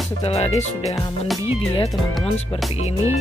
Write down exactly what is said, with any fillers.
Setelah dia sudah mendidih ya teman-teman seperti ini,